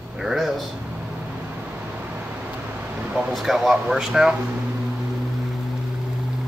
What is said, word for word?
There it is. The bubbles got a lot worse now.